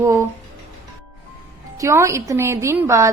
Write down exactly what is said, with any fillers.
हो, क्यों इतने दिन बाद